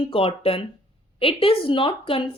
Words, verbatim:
cotton. It is not confined